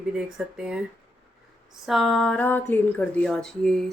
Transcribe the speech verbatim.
भी देख सकते हैं सारा क्लीन कर दिया आज। ये